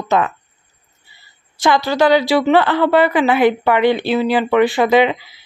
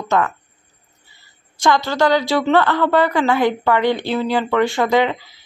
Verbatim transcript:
ছাত্রদলের যুগ্ম আহ্বায়ক নাহিদ পারিল ইউনিয়ন পরিষদের